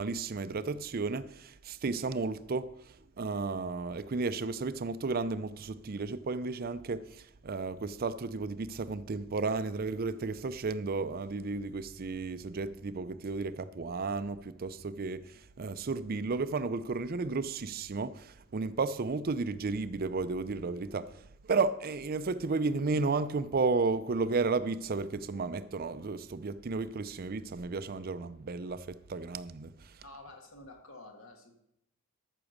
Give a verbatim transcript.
malissima idratazione, stesa molto, uh, e quindi esce questa pizza molto grande e molto sottile. C'è poi invece anche uh, quest'altro tipo di pizza contemporanea, tra virgolette, che sta uscendo, uh, di, di, di questi soggetti tipo, che ti devo dire, Capuano piuttosto che uh, Sorbillo, che fanno quel cornicione grossissimo, un impasto molto digeribile, poi devo dire la verità. Però eh, in effetti poi viene meno anche un po' quello che era la pizza, perché insomma mettono questo piattino piccolissimo di pizza, a me piace mangiare una bella fetta grande. No, guarda, sono d'accordo, eh, sì.